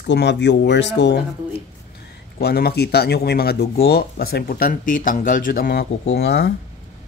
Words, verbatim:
ko, mga viewers ko. Kung ano makita nyo, kung may mga dugo, basta importante, tanggal jud ang mga kuko nga